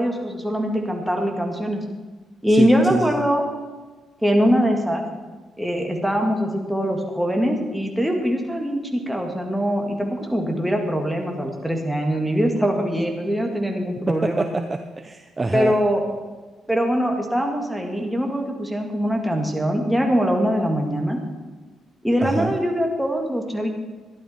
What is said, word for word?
o sea, solamente cantarle canciones. Y sí, yo me sí, acuerdo que en una de esas eh, estábamos así todos los jóvenes, y te digo que yo estaba bien chica, o sea, no, y tampoco es como que tuviera problemas a los trece años, mi vida estaba bien, o sea, yo no tenía ningún problema. Pero, pero bueno, estábamos ahí, y yo me acuerdo que pusieron como una canción, ya era como la una de la mañana, y de la nada yo veo a todos los chavitos